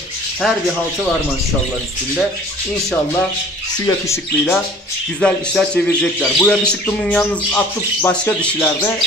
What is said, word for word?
Her bir halka var maşallah üstünde. İnşallah şu yakışıklıyla güzel işler çevirecekler. Bu yakışıklının yalnız aklı başka dişilerde.